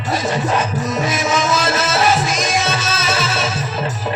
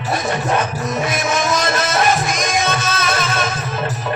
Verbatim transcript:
(no speech)